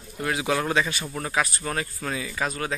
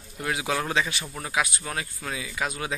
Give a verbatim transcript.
তবে এই যে গলাগুলো দেখেন সম্পূর্ণ কাজ, অনেক মানে কাজগুলো